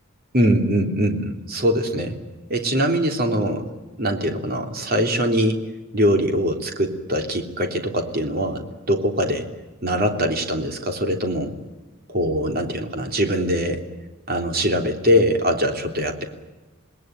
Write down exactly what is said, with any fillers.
うんうんうんうん。そうですね。え、ちなみにその、なんていうのかな、最初に料理を作ったきっかけとかっていうのは、どこかで習ったりしたんですか？それとも、こう、なんていうのかな、自分で、あの、調べて、あ、じゃあちょっとやって